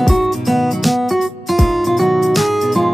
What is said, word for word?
(no speech)